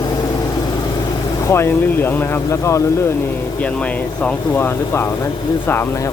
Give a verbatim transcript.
คอยยังเหลืองๆนะครับแล้วก็เลื่อนๆนี่เปลี่ยนใหม่สองตัวหรือเปล่านะหรือสามนะครับ